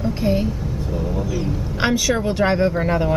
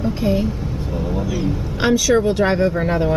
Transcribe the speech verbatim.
Okay. So I'm sure we'll drive over another one.